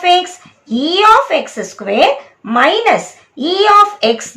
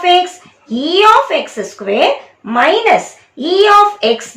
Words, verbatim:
x e of x square minus e of x